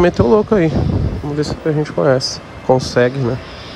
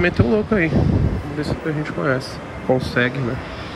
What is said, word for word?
Meteu louco aí. Vamos ver se a gente conhece. Consegue, né?